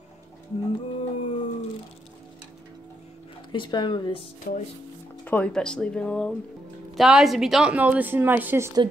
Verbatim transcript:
Moo. He's playing with his toys. Probably best leave him alone. Guys, if you don't know, this is my sister